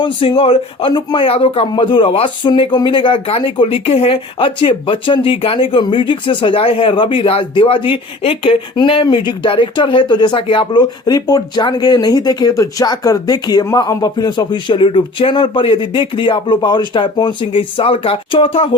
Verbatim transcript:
सिंह और अनुपमा यादव का मधुर आवाज सुनने को मिलेगा। गाने को लिखे हैं अजय बच्चन जी, गाने को म्यूजिक से सजाए हैं रवि राज देवा जी, एक नए म्यूजिक डायरेक्टर है। तो जैसा कि आप लोग रिपोर्ट जान गए, नहीं देखे तो जाकर देखिए मां Amba films official YouTube channel पर। यदि देख लिया आप लोग, पावर स्टार पवन सिंह इस साल का चौथा